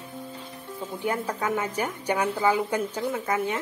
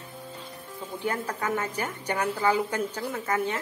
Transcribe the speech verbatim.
Kemudian tekan aja, jangan terlalu kenceng nekannya.